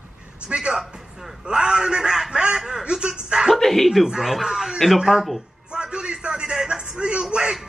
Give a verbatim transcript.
Speak up. Louder than that, man. You took seven. What did he do, bro? In the purple. Before I do these thirty days, that's you wait.